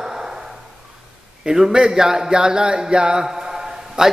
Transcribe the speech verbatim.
In un mese già, già, già